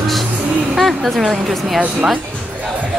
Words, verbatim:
Eh, doesn't really interest me as much.